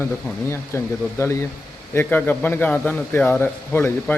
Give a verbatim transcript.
ਦਿਖਾਉਣੀ ਆ, ਚੰਗੇ ਦੁੱਧ ਵਾਲੀ ਆ। ਇੱਕ ਆ ਗੱਬਨ ਗਾਂ ਤੁਹਾਨੂੰ ਤਿਆਰ ਹੌਲੇ ਜਿਹੇ